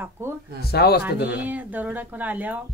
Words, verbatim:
काकू सहा वाजता आणि दरोडाकडे आल्या